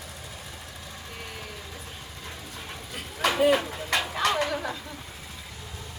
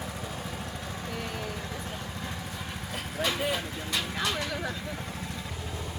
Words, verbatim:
काम হলো না।